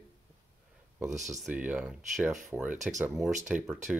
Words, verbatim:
Well, this is the uh, shaft for it. It takes up Morse taper two.